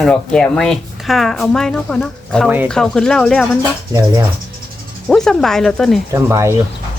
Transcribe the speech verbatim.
ดอกแก้วไหมค่ะเอาไม้เนาะพ่อเนาะเขาเขาขึ้นแล้วแล้วมันบ่แล้วแล้วอุ้ยสบายแล้วตัวนี้สบายอยู่